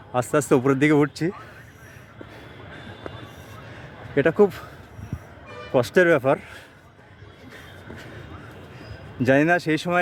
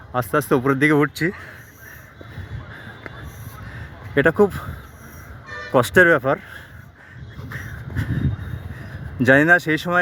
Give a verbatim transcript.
আস্তে আস্তে উপরের দিকে উঠছি। এটা খুব কষ্টের ব্যাপার, জানি না সেই সময়